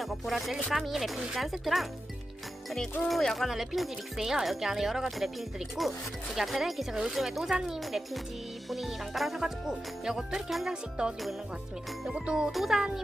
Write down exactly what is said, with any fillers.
이거 보라 젤리 까미 랩핑지 한 세트랑 그리고 여기는 랩핑지 믹스예요. 여기 안에 여러가지 랩핑지들 있고 여기 앞에는 이렇게 제가 요즘에 또자님 랩핑지 본인이랑 따라 사가지고 이것도 이렇게 한 장씩 넣어주고 있는 것 같습니다. 이것도 또자님